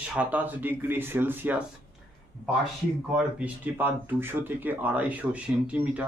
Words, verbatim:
সাতাশ degree Celsius, বার্ষিক গড় বৃষ্টিপাত দুশো থেকে আড়াইশো সেন্টিমিটার।